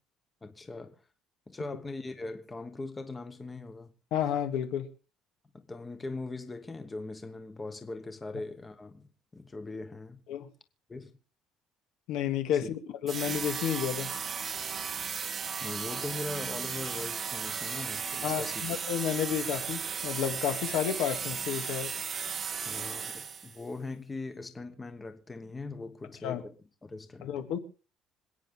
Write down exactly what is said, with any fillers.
अच्छा। अच्छा, आपने ये टॉम क्रूज का तो नाम सुना ही होगा। हाँ हाँ बिल्कुल। तो उनके मूवीज देखे हैं, जो मिशन इम्पॉसिबल के सारे अ, जो भी हैं तो movies? नहीं नहीं, कैसी सीक्वल। मतलब मैंने देखी नहीं ज्यादा। नहीं, वो तो पूरा ऑल ओवर वर्ल्ड फेमस है ना, तो हाँ उसका सुना सीक्वल। तो मैंने भी काफी, मतलब काफी सारे पार्ट्स हैं उसके शायद। वो है कि स्टंट मैन रखते नहीं है, तो वो खुद से अच्छा, ही करते हैं सारे स्टंट। मतलब खुद।